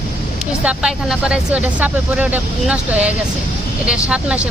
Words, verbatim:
পিসাব পায়খানা করাইছি, ওটা সাপে পরে ওটা নষ্ট হয়ে গেছে। এটা সাত মাসে